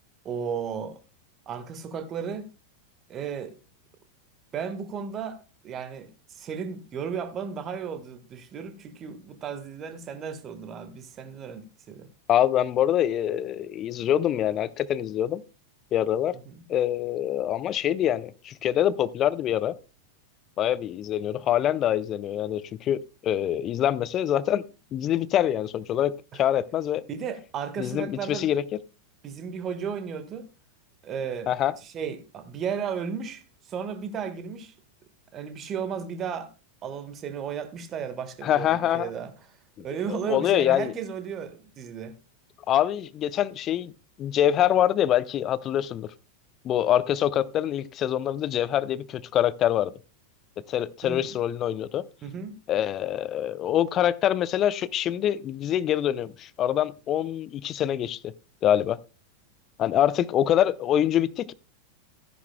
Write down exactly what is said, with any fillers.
O arka sokakları, e, ben bu konuda yani senin yorum yapmanın daha iyi olduğunu düşünüyorum. Çünkü bu tarz diziler senden sorulur abi. Biz senden öğrendik lisede. Abi ben bu arada e, izliyordum yani hakikaten izliyordum bir Hı aralar. hı. E, ama şeydi yani Türkiye'de de popülerdi bir ara. Baya bir izleniyordu. Halen daha izleniyor yani çünkü e, izlenmese zaten dizi biter yani sonuç olarak kâr etmez ve Bir de arka dizinin bitmesi sokaklarda gerekir. bizim bir hoca oynuyordu. Ee, Aha. şey bir ara ölmüş, sonra bir daha girmiş. Hani bir şey olmaz, bir daha alalım seni, oynatmışlar yani başka bir rolde bir kere daha. Öyle bir olay olmuş Oluyor yani, yani. herkes ölüyor dizide. Abi geçen şey Cevher vardı ya belki hatırlıyorsundur. Bu Arka Sokaklar'ın ilk sezonlarında Cevher diye bir kötü karakter vardı. Ve ter- terörist Hmm. rolünü oynuyordu. Hı hı. Ee, o karakter mesela şu, şimdi diziye geri dönüyormuş. Aradan on iki sene geçti galiba. Hani artık o kadar oyuncu bitti ki